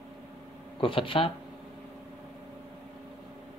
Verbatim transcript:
của Phật Pháp.